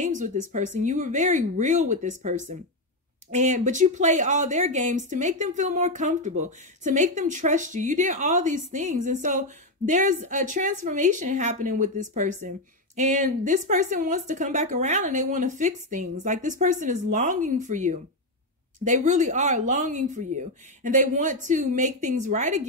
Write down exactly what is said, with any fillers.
games with this person. You were very real with this person. And, but you play all their games to make them feel more comfortable, to make them trust you. You did all these things. And so there's a transformation happening with this person. And this person wants to come back around and they want to fix things. Like this person is longing for you. They really are longing for you. And they want to make things right again.